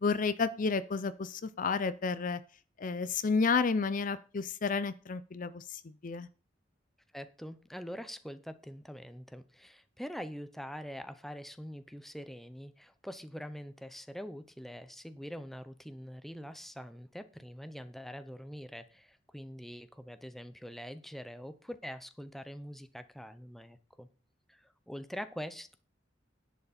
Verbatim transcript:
vorrei capire cosa posso fare per, ehm, sognare in maniera più serena e tranquilla possibile. Perfetto, allora ascolta attentamente. Per aiutare a fare sogni più sereni, può sicuramente essere utile seguire una routine rilassante prima di andare a dormire, quindi come ad esempio leggere oppure ascoltare musica calma, ecco. Oltre a questo,